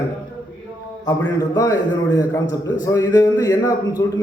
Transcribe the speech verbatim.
அப்படின்றது தான் இதனுடைய கான்செப்ட். ஸோ இது வந்து என்ன அப்படின்னு சொல்லிட்டு